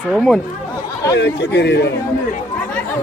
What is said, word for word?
Somon